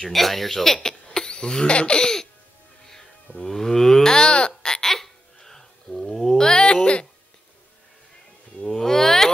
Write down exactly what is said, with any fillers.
You're nine years old. Ooh. Oh. Ooh.